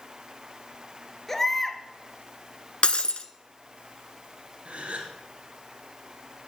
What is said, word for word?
(no speech)